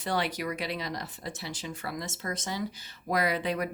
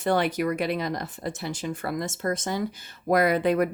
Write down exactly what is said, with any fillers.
feel like you were getting enough attention from this person where they would